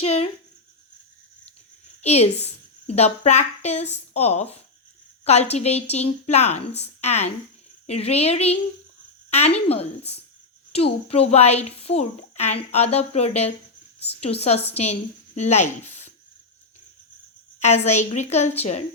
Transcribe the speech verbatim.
is the practice of cultivating plants and rearing animals to provide food and other products to sustain life. As agriculture